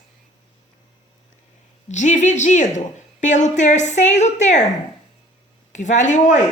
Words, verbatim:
dividido pelo terceiro termo, que vale oito.